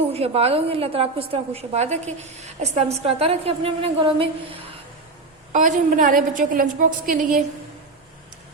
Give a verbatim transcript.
खुशबाद होंगे। अल्लाह ताला आपको इस तरह खुशबाद रखे, इस तरह मुस्कुराता रखे अपने अपने घरों में। आज हम बना रहे हैं बच्चों के लंच बॉक्स के लिए